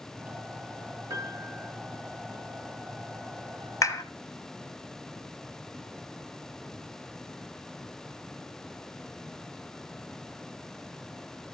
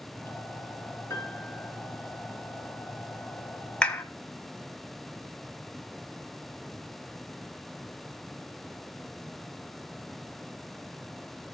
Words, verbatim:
(no speech)